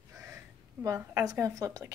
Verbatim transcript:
Well, I was gonna flip the